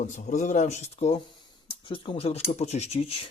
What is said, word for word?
Rozebierałem wszystko. Wszystko muszę troszkę poczyścić.